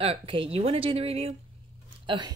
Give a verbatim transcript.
Okay, you want to do the review? Okay.